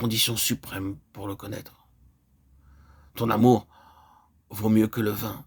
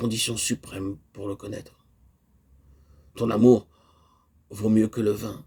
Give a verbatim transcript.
condition suprême pour le connaître. Ton amour vaut mieux que le vin.